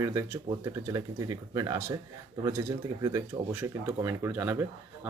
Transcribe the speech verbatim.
Video দেখছো প্রত্যেকটা জেলায় কিন্তু রিক্রুটমেন্ট আসে। তোমরা যে জেলা থেকে ভিডিও দেখছো অবশ্যই কিন্তু কমেন্ট করে জানাবে।